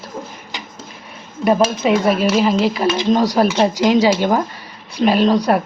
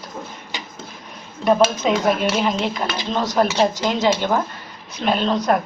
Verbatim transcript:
Double size ಆಗ್ಯಾವ್ರಿ. ಹಾಗೆ ಕಲರ್ನೂ ಸ್ವಲ್ಪ change ಆಗ್ಯಾವ, ಸ್ಮೆಲ್ನೂ ಸಾಕು